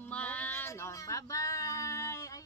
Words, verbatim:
Man. Oh, bye-bye.